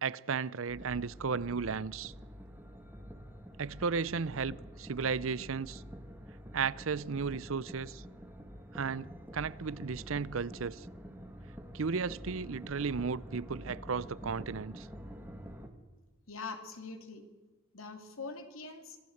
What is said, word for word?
expand trade, and discover new lands. Exploration helped civilizations access new resources and connect with distant cultures. Curiosity literally moved people across the continents. Yeah, absolutely. The Phoenicians